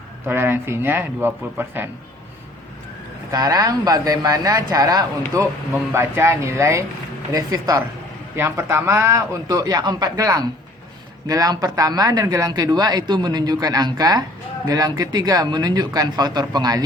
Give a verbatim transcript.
Toleransinya dua puluh persen. Sekarang bagaimana cara untuk membaca nilai resistor? Yang pertama untuk yang empat gelang. Gelang pertama dan gelang kedua itu menunjukkan angka. Gelang ketiga menunjukkan faktor pengalih.